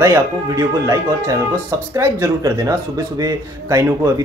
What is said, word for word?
भाई आपको वीडियो को लाइक और चैनल को सब्सक्राइब जरूर कर देना। सुबह सुबह काइनो को अभी